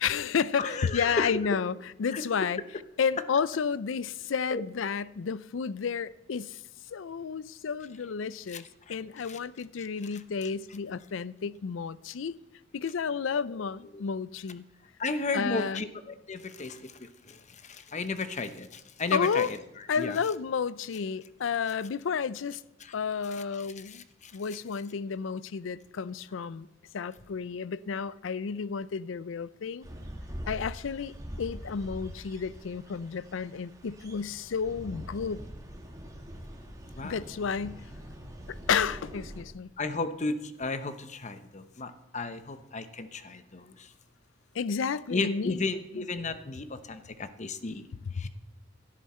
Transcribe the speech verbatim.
Yeah, I know. That's why. And also, they said that the food there is so, so delicious. And I wanted to really taste the authentic mochi because I love mo- mochi. I heard Uh, mochi, but I never tasted it before. I never tried it. I never tried it. Oh, I Yeah. love mochi. Uh, before I just uh, was wanting the mochi that comes from South Korea, but now I really wanted the real thing. I actually ate a mochi that came from Japan and it was so good. Wow. That's why, excuse me. I hope to I hope to try though. Ma- I hope I can try those. Exactly. E- Me, Even even not the authentic, at least the